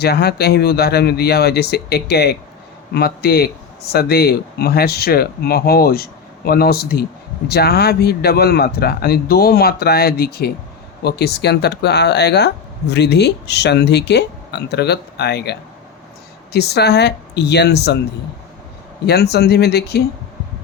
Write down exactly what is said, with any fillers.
जहाँ कहीं भी उदाहरण में दिया हुआ है जैसे एकैक, मतेक, सदैव, महर्ष, महोज, वनौषधि, जहाँ भी डबल मात्रा यानी दो मात्राएं दिखे वो किसके अंतर्गत आएगा? वृद्धि संधि के अंतर्गत आएगा। तीसरा है यन संधि। यन संधि में देखिए